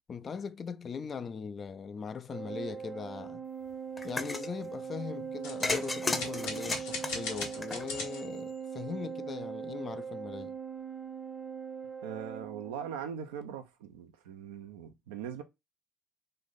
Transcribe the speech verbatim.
كنت عايزك كده تكلمني عن ال- المعرفة المالية كده. يعني ازاي ابقى فاهم كده ادارة الامور المالية الشخصية و- وفهمني كده يعني ايه المعرفة المالية. أه والله أنا عندي خبرة في, في ال- بالنسبة